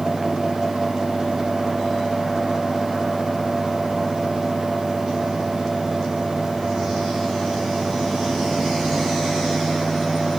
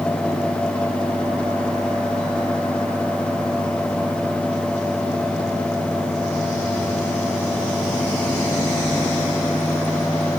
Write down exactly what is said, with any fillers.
(no speech)